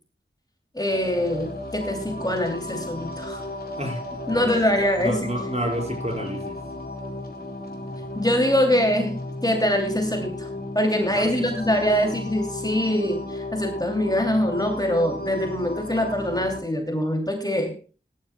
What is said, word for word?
eh, que te psicoanalices solito. No te lo vaya a No, decir. no, no hago psicoanálisis. Yo digo que, que te analices solito, porque nadie sí lo te sabría decir si sí aceptas migajas o no, pero desde el momento que la perdonaste y desde el momento que